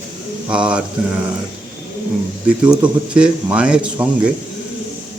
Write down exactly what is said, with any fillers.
আর দ্বিতীয়ত হচ্ছে মায়ের সঙ্গে